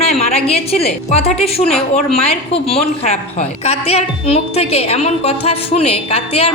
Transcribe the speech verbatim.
মারা গিয়েছিলে? কথাটি শুনে ওর মায়ের খুব মন খারাপ হয়। কাতিয়ার মুখ থেকে এমন কথা শুনে কাতিয়ার